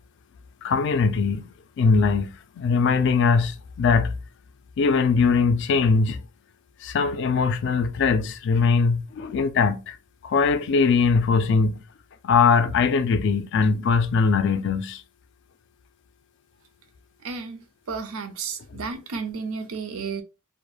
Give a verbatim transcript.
community in life, reminding us that even during change, some emotional threads remain intact, quietly reinforcing our identity and personal narratives. And perhaps that continuity